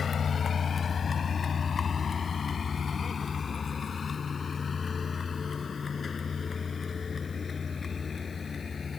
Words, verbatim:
(no speech)